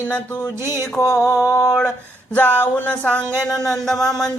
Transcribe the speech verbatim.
तुझी खोड. जाऊन सांगेन नंदमामा